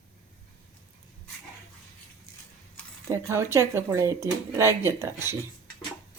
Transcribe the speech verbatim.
त्या खावच्या कपड्याची लायक जाता अशी.